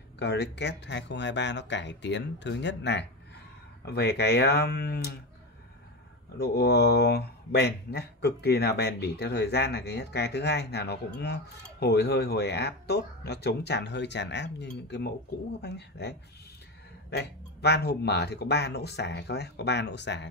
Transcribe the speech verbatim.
Cricut hai không hai ba nó cải tiến thứ nhất này về cái um, độ bền nhé, cực kỳ là bền bỉ theo thời gian là cái nhất. Cái thứ hai là nó cũng hồi hơi hồi áp tốt, nó chống tràn hơi tràn áp như những cái mẫu cũ các bác nhé. Đấy, đây van hộp mở thì có ba lỗ xả các bác, có ba lỗ xả.